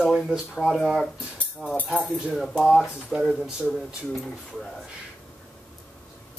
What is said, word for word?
Selling this product uh, packaged in a box is better than serving it to me fresh.